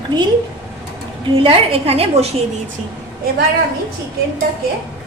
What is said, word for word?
Grill griller এখানে বসিয়ে দিয়েছি। এবার আমি চিকেনটাকে